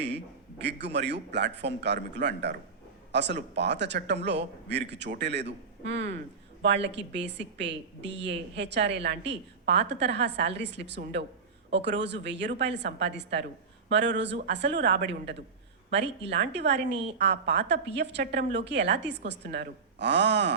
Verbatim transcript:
Gig మరియు platform కార్మికులు అంటారు. అసలు పాత చట్టంలో వీరికి చోటే లేదు. వాళ్ళకి బేసిక్ పే, డిఏ, హెచ్ఆర్ఏ లాంటి పాత తరహా శాలరీ స్లిప్స్ ఉండవు. ఒకరోజు వెయ్యి రూపాయలు సంపాదిస్తారు, మరో రోజు అసలు రాబడి ఉండదు. మరి ఇలాంటి వారిని ఆ పాత పిఎఫ్ చట్టంలోకి ఎలా తీసుకొస్తున్నారు?